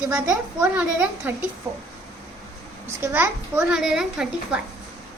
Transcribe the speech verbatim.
उसके बाद है फोर हंड्रेड थर्टी फोर, उसके बाद फोर हंड्रेड थर्टी फाइव,